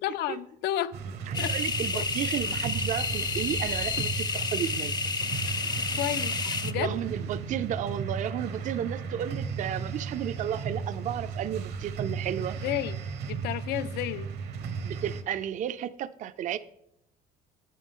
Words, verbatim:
طبعًا، طبعًا. عايزة أقول لِك البطيخ اللي ما حدش بيعرف يسقيه، أنا بالاقي نفسي تحفة جدًا. كويس، بجد؟ رغم إن البطيخ ده آه والله، رغم إن البطيخ ده الناس تقول لِك ده ما فيش حد بيطلّعه حلو، لأ أنا باعرف أنهي بطيخة اللي حلوة. إزاي؟ دي بتعرفيها إزاي دي؟ بتبقى اللي هي الحتّة بتاعة العين